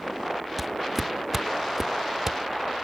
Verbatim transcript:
(no speech)